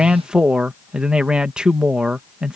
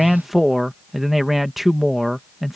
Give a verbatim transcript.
ran four, and then they ran two more, and